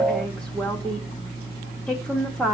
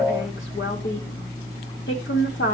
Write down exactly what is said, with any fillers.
eggs well beaten. Take from the fire